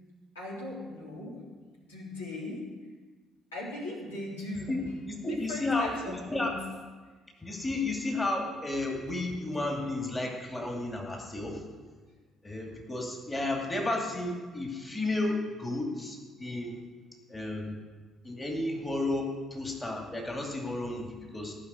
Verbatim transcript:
I don't know. Do they? I believe they do. You see, you see Different how types you of see how ones. you see you see how uh, we human beings like clowning ourselves. Uh, because I have never seen a female goat in um, in any horror poster. I cannot see horror movie because